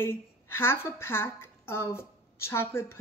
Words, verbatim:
a half a pack of chocolate